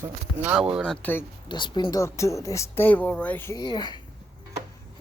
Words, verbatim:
So now we're gonna take the spindle to this table right here.